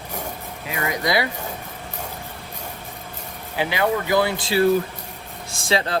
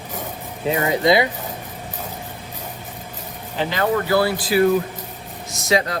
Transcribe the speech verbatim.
Okay, right there. And now we're going to set up